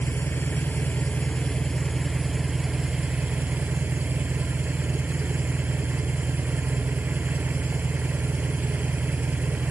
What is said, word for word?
(no speech)